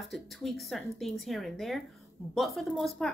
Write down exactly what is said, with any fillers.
have to tweak certain things here and there, but for the most part,